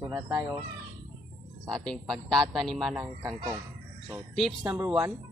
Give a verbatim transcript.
Ito na tayo sa ating pagtataniman ng kangkong. So tips number one,